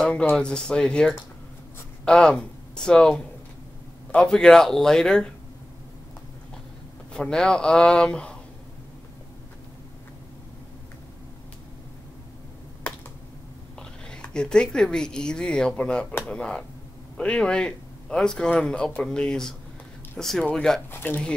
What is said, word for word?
I'm going to just lay it here. Um, so, I'll figure it out later. For now, um... you'd think they'd be easy to open up, but they're not. But anyway, let's go ahead and open these. Let's see what we got in here.